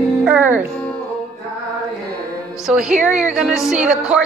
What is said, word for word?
earth. So here you're going to see the court